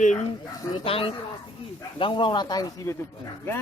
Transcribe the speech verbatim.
Đang rong là tay xì về chụp